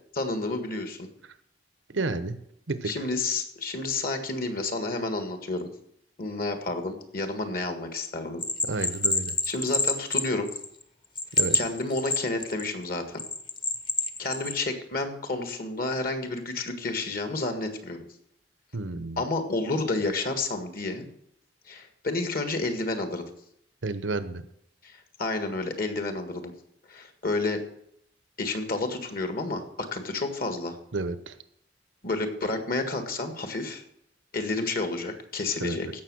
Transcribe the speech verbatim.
Tanındığımı biliyorsun. Yani bir tık. Şimdi şimdi sakinliğimle sana hemen anlatıyorum. Ne yapardım? Yanıma ne almak isterdim? Aynen öyle. Şimdi zaten tutunuyorum. Evet. Kendimi ona kenetlemişim zaten. Kendimi çekmem konusunda herhangi bir güçlük yaşayacağımı zannetmiyorum. Hmm. Ama olur da yaşarsam diye ben ilk önce eldiven alırdım. Eldiven mi? Aynen öyle, eldiven alırdım. Böyle eşim dala tutunuyorum ama akıntı çok fazla. Evet. Böyle bırakmaya kalksam hafif ellerim şey olacak, Evet. kesilecek.